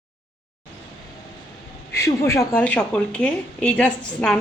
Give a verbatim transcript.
শুভ সকাল সকলকে। এই জাস্ট স্নান